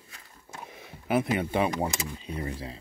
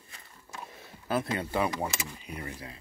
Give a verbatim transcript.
The only thing I don't want in here is that.